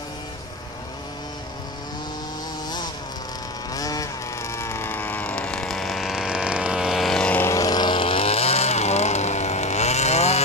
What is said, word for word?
(no speech)